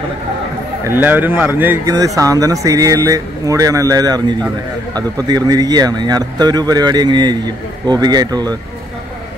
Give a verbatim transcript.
എല്ലാവരും അറിഞ്ഞിരിക്കുന്നത് സാന്ത്വനം സീരിയലില് കൂടെയാണ് എല്ലാവരും അറിഞ്ഞിരിക്കുന്നത്. അതിപ്പോ തീർന്നിരിക്കുകയാണ്. ഇനി അടുത്ത ഒരു പരിപാടി എങ്ങനെയായിരിക്കും ഗോപികയായിട്ടുള്ളത്?